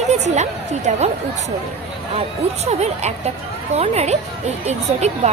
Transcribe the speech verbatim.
গেছিলাম টিটাগড় উৎসবে, আর উৎসবের একটা কর্নারে এই এক্সোটিক